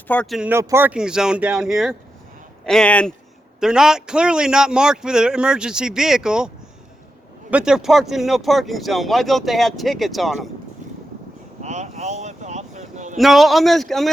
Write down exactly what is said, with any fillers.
parked in a no parking zone down here, and they're not clearly not marked with an emergency vehicle, but they're parked in a no parking zone. Why don't they have tickets on them? Uh, I'll let the officers know that. No, I'm gonna, I'm gonna